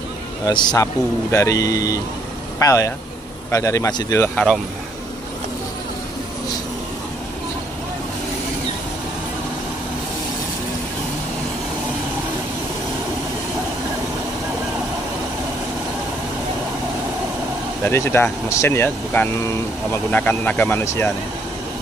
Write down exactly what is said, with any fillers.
uh, sapu dari pel ya, pel dari Masjidil Haram. Jadi sudah mesin ya, bukan menggunakan tenaga manusia nih.